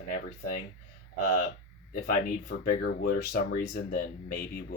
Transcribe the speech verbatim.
and everything. Uh, if I need for bigger wood or some reason, then maybe we'll